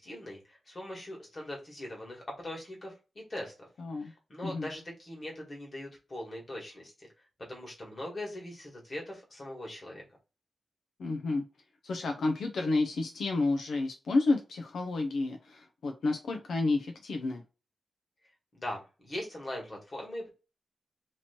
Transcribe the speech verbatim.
эффективной с помощью стандартизированных опросников и тестов. Так. Но Мгм. даже такие методы не дают полной точности, потому что многое зависит от ответов самого человека. Мгм. Слушай, а компьютерные системы уже используют в психологии? Вот насколько они эффективны? Да, есть онлайн-платформы